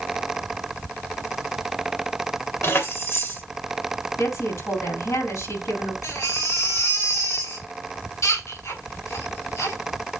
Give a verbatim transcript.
Betsy had told Aunt Hannah she'd given a